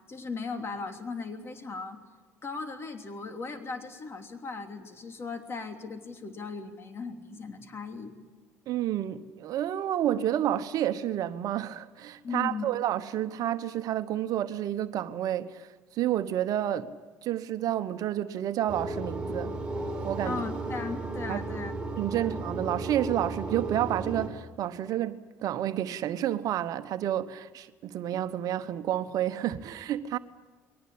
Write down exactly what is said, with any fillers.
就是没有把老师放在一个非常高的位置。我我也不知道这是好是坏，但只是说在这个基础教育里面一个很明显的差异。嗯，因为我觉得老师也是人嘛，他作为老师，他这是他的工作，这是一个岗位，所以我觉得就是在我们这儿就直接叫老师名字，我感觉哦，对啊，对啊，对啊。挺正常的。老师也是老师，就不要把这个老师这个岗位给神圣化了，他就是怎么样怎么样很光辉，他